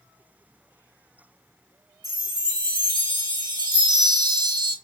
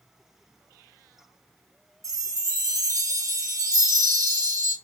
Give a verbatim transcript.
(no speech)